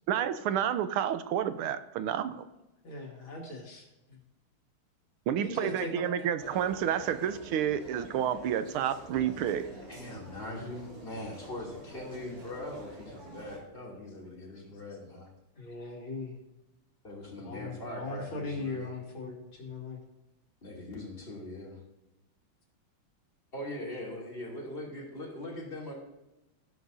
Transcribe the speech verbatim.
Nice, phenomenal college quarterback. Phenomenal. Yeah, I just. When he played that game against Clemson, I said, this kid is going to be a top three pick. Damn, Najee, man, towards Achilles, bro. He's back. Oh, he's able to get his bread, man. Yeah, he. That was some damn fire. For the year, unfortunately. They could use him too, yeah. Oh, yeah, yeah, yeah. Look, look, look, look at them.